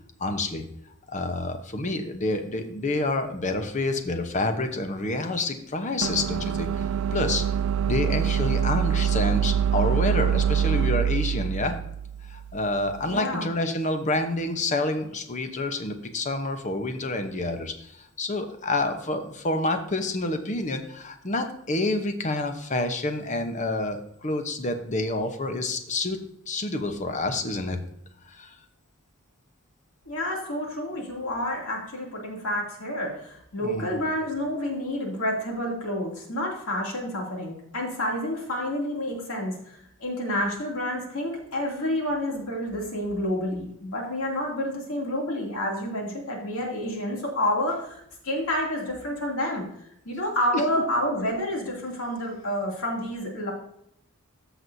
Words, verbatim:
Honestly, uh, for me, they, they, they are better fits, better fabrics, and realistic prices, don't you think? Plus, they actually understand our weather, especially we are Asian, yeah? Uh, unlike Yeah. international branding selling sweaters in the peak summer for winter and the others. So, uh, for, for my personal opinion, not every kind of fashion and uh, clothes that they offer is suit- suitable for us, isn't it? Yeah, so true. You are actually putting facts here. Local Mhm. brands know we need breathable clothes, not fashion suffering. And sizing finally makes sense. International brands think everyone is built the same globally, but we are not built the same globally. As you mentioned, that we are Asian, so our skin type is different from them. You know, our our weather is different from the uh, from these